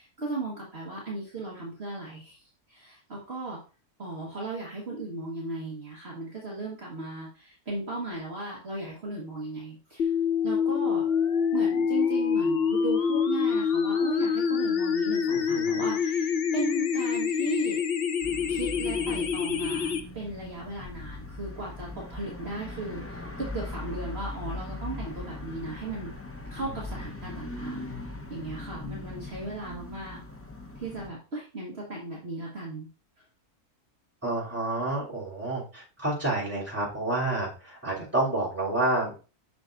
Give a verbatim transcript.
ก็จะมองกลับไปว่าอันนี้คือเราทำเพื่ออะไรแล้วก็อ๋อเพราะเราอยากให้คนอื่นมองยังไงอย่างเงี้ยค่ะมันก็จะเริ่มกลับมาเป็นเป้าหมายแล้วว่าเราอยากให้คนอื่นมองยังไงแล้วก็เหมือนจริงๆเหมือนดูพูดง่ายนะคะว่าโอ้อยากให้คนอื่นมองนี้หนึ่งสองสามแต่ว่าเป็นการที่คิดและไต่ตองมาเป็นระยะเวลานานคือกว่าจะตกผลึกได้คือเกือบเกือบสามเดือนว่าอ๋อเราจะต้องแต่งตัวแบบนี้นะให้มันเข้ากับสถานการณ์ต่างๆอย่างเงี้ยค่ะมันมันใช้เวลามากๆที่จะแบบเอ้ยงั้นจะแต่งแบบนี้แล้วกันอะฮะโอ้เข้าใจเลยครับเพราะว่าอาจจะต้องบอกเนาะว่า